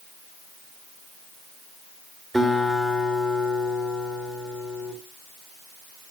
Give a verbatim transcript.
(no speech)